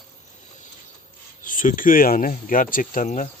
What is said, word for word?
Söküyor yani gerçekten de.